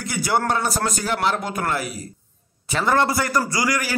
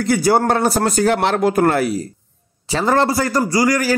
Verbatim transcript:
జీవన్మరణ సమస్యగా మారబోతున్నాయి. చంద్రబాబు సైతం జూనియర్